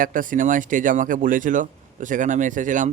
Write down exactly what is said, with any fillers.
একটা cinema stage আমাকে বলেছিল, তো সেখানে আমি এসেছিলাম।